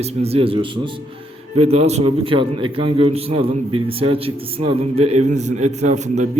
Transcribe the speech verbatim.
isminizi yazıyorsunuz. Ve daha sonra bu kağıdın ekran görüntüsünü alın, bilgisayar çıktısını alın ve evinizin etrafında bir